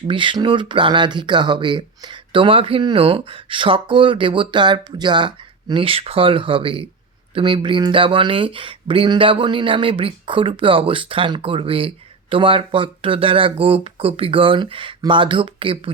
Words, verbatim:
বিষ্ণুর প্রাণাধিকা হবে। তোমা ভিন্ন সকল দেবতার পূজা নিষ্ফল হবে। তুমি বৃন্দাবনে বৃন্দাবনী নামে বৃক্ষরূপে অবস্থান করবে। তোমার পত্র দ্বারা গোপ গোপীগণ মাধবকে